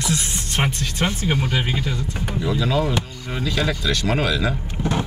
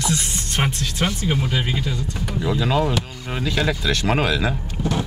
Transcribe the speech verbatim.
Das ist zwanzig zwanziger Modell, wie geht der Sitz? Ja, genau, nicht elektrisch, manuell, ne?